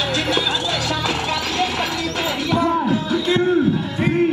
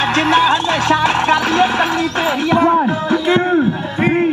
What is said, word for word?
जिन्ना हमें शांत कर दियो तल्ली तो ही